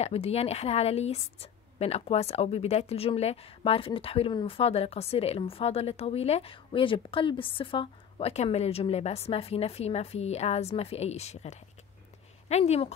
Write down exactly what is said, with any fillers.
بده ياني احلها على ليست بين أقواس أو ببداية الجملة، بعرف إنه تحويله من مفاضلة قصيرة إلى مفاضلة طويلة، ويجب قلب الصفة وأكمل الجملة بس، ما في نفي، ما في as، ما في أي إشي غير هيك. عندي